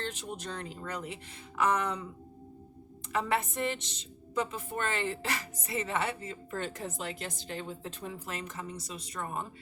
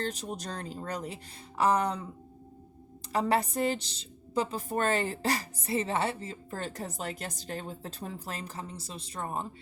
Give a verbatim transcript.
spiritual journey, really. Um, a message, but before I say that, because like yesterday with the twin flame coming so strong,